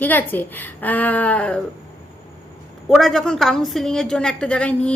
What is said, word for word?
ঠিক আছে। ওরা যখন কাউন্সিলিংয়ের জন্য একটা জায়গায় নিয়ে